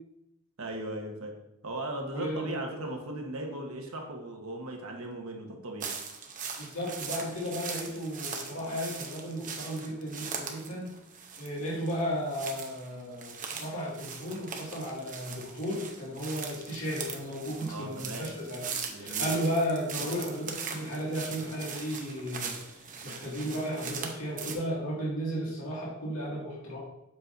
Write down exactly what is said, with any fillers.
ايوه ايوه فاهم، هو ده, ده الطبيعي على فكره، المفروض النايب هو اللي يشرح و- وهم يتعلموا منه، ده الطبيعي. بالظبط. بعد كده بقى لقيته بصراحه يعني كان راجل محترم جدا جدا جدا. آه، لقيته بقى آه، قطع التليفون واتصل على دكتور كان هو استشاري كان موجود في اه تمام. المستشفى ده. قال له بقى ضروري حضرتك تشوف الحاله دي عشان الحاله دي محتاجين راي حضرتك فيها وكده. الراجل نزل الصراحه بكل ادب واحترام.